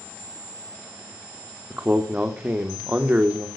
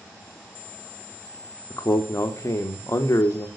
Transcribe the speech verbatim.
The cloak now came under his